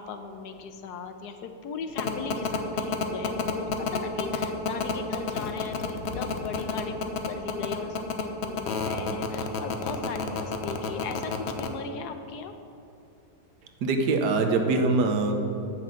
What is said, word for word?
Papa mummy के साथ या फिर पूरी फैमिली के साथ कहीं गए हो, तो होता ना कि दादी के घर जा रहे हैं तो एकदम बड़ी गाड़ी बुक कर ली गई और सब लोग घूमने गए हैं और बहुत सारी मस्ती की, ऐसा कुछ मेमोरी है आपके यहाँ? देखिए अ, जब भी हम अ,